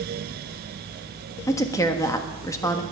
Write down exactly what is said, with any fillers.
"I took care of that," responded